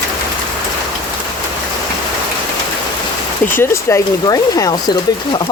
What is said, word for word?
He should have stayed in the greenhouse. It'll be